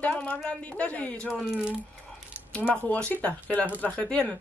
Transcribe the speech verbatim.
Son más blanditas y son más jugositas que las otras que tienen.